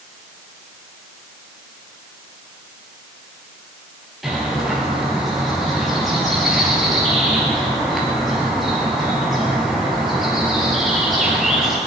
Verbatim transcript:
(no speech)